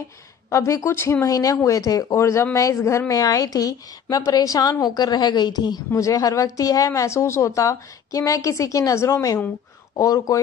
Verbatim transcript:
अभी कुछ ही महीने हुए थे और जब मैं इस घर में आई थी मैं परेशान होकर रह गई थी। मुझे हर वक्त यह महसूस होता कि मैं किसी की नज़रों में हूँ और कोई